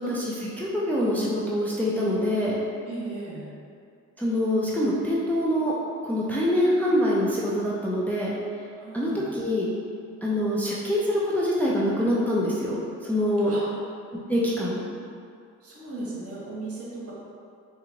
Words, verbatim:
私、接客業の仕事をしていたので、その、しかも店頭のこの対面販売の仕事だったので、あの時、あの、出勤すること自体がなくなったんですよ。その一定期間。